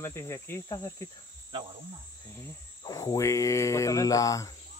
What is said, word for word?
¿Metís de aquí? ¿Está cerquita? ¿La Guaruma? Sí. ¡Juela!